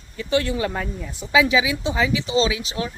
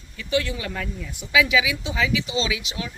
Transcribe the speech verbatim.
Ito yung laman niya. So tangerine to ha, hindi to orange or